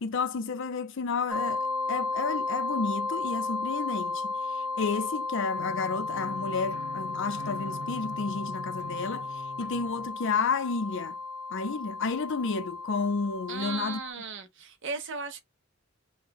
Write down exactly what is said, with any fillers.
Então, assim, você vai ver que o final é, é, é, é bonito e é surpreendente. Esse, que é a, a garota, a mulher, a- acha que tá vendo espírito, que tem gente na casa dela, e tem o outro que é a Ilha. A Ilha? A Ilha do Medo, com o Leonardo. Hum, esse eu acho.